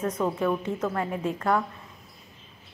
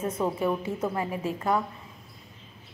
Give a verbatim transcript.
से सो के उठी तो मैंने देखा